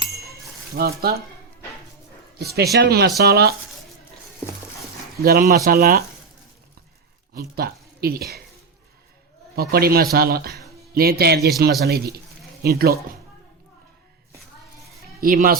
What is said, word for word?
తర్వాత స్పెషల్ మసాలా గరం మసాలా అంతా ఇది పకోడీ మసాలా నేను తయారు చేసిన మసాలా ఇది ఇంట్లో. ఈ మసాలా